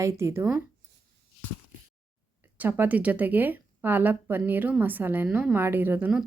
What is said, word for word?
ಆಯ್ತಿದು. ಚಪಾತಿ ಜೊತೆಗೆ ಪಾಲಕ್ ಪನ್ನೀರು ಮಸಾಲೆಯನ್ನು ಮಾಡಿರೋದನ್ನು